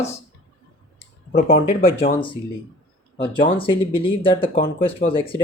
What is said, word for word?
propounded by John Seeley. Now, John Seeley believed that the conquest was accidental